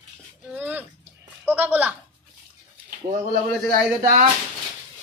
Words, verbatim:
Coca কোলা Coca কোলা বলেছে guys এটা